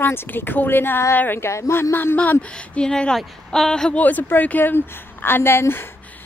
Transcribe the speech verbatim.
frantically calling her and going, mum, mum, mum, you know, like, uh, her waters are broken. And then